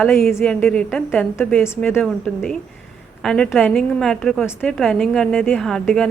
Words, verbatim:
చాలా ఈజీ అండి return, tenth base మీదే ఉంటుంది. అండ్ ట్రైనింగ్ మ్యాటర్కి వస్తే ట్రైనింగ్ అనేది హార్డ్గానే